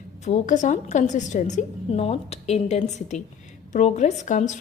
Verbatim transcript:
Focus on consistency, not intensity. Progress comes